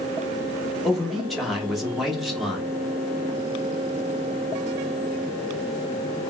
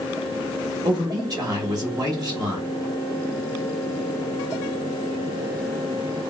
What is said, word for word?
Over each eye was a whitish line.